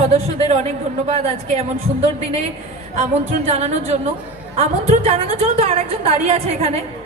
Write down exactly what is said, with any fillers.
সদস্যদের অনেক ধন্যবাদ আজকে এমন সুন্দর দিনে আমন্ত্রণ জানানোর জন্য আমন্ত্রণ জানানোর জন্য তো আরেকজন দাঁড়িয়ে আছে এখানে।